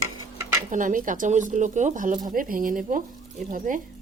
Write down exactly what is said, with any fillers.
এখন আমি কাঁচামরিচগুলোকেও ভালোভাবে ভেঙে নেব এভাবে।